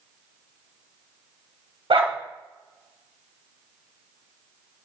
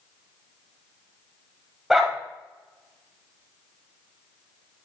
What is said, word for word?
(no speech)